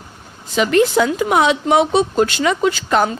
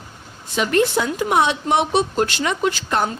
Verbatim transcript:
सभी संत महात्माओं को कुछ न कुछ काम